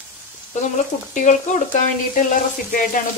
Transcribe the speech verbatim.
അപ്പോൾ നമ്മൾ കുട്ടികൾക്ക് കൊടുക്കാൻ വേണ്ടിയിട്ടുള്ള റെസിപ്പി ആയിട്ടാണ്